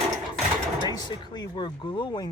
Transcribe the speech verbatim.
Basically, we're gluing